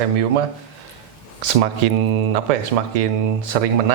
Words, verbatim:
M U mah semakin apa ya, semakin sering menang